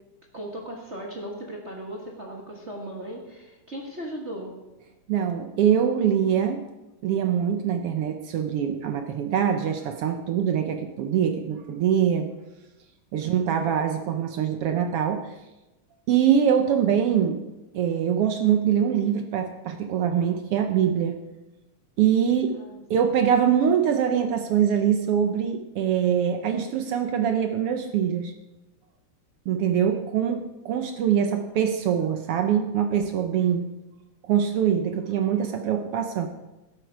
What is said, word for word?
contou com a sorte, não se preparou, você falava com a sua mãe. Quem que te ajudou? Não, eu lia, lia muito na internet sobre a maternidade, gestação, tudo, né? O que é que podia, o que é que não podia. Eu juntava as informações do pré-natal. E eu também, é, eu gosto muito de ler um livro, particularmente, que é a Bíblia. E eu pegava muitas orientações ali sobre é, a instrução que eu daria para meus filhos. Entendeu? Como construir essa pessoa, sabe? Uma pessoa bem construída, que eu tinha muito essa preocupação.